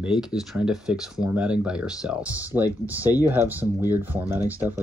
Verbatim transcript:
Make is trying to fix formatting by yourself. Like, say you have some weird formatting stuff, like